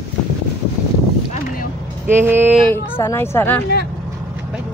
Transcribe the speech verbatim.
Yeay, sana sana.